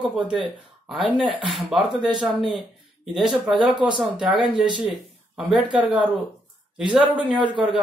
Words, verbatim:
కాకపోతే ఆయన్నే భారతదేశాన్ని ఈ దేశ ప్రజల కోసం త్యాగం చేసి అంబేద్కర్ గారు రిజర్వ్డ్ నియోజకవర్గ